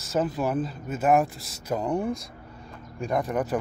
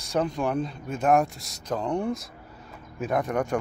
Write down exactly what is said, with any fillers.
someone without stones, without a lot of